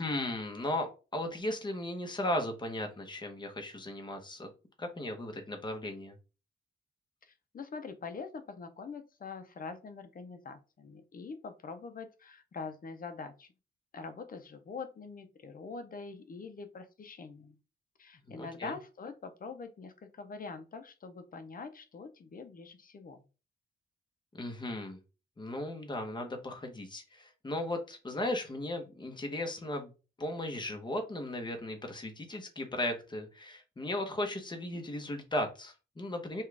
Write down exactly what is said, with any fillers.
Хм, но а вот если мне не сразу понятно, чем я хочу заниматься, как мне выбрать направление? Ну смотри, полезно познакомиться с разными организациями и попробовать разные задачи. Работа с животными, природой или просвещением. Ну, окей. Иногда стоит попробовать несколько вариантов, чтобы понять, что тебе ближе всего. Мгм. Ну да, надо походить. Но вот, знаешь, мне интересно помощь животным, наверное, и просветительские проекты. Мне вот хочется видеть результат. Ну, например,